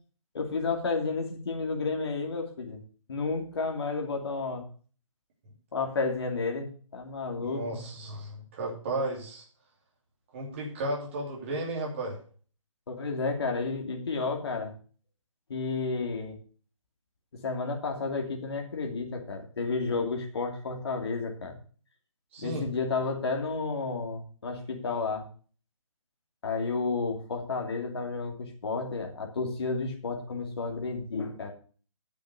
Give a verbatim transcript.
Eu fiz uma fezinha nesse time do Grêmio aí, meu filho. Nunca mais eu boto uma, uma fezinha nele. Tá maluco? Nossa, capaz. Complicado o tal do Grêmio, hein, rapaz? Pois é, cara. E, e pior, cara, que semana passada aqui, tu nem acredita, cara. Teve jogo Sport Fortaleza, cara. Nesse Sim. dia eu tava até no, no hospital lá. Aí o Fortaleza tava jogando com o Sport, a torcida do Sport começou a agredir, cara.